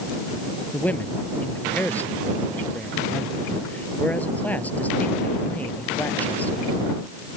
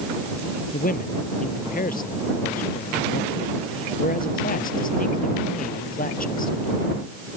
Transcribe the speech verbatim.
Women, in comparison, emerged during the Middle Age, were as a class distinctly plain, flat-chested people.